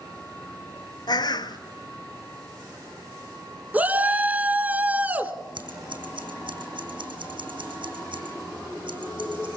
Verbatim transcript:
(no speech)